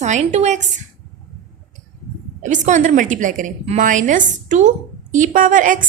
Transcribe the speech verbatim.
sign to x, अब इसको अंदर मल्टीप्लाई करें, माइनस टू ई पावर एक्स